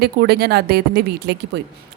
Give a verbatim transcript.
കൂടെ ഞാൻ അദ്ദേഹത്തിൻ്റെ വീട്ടിലേക്ക് പോയി.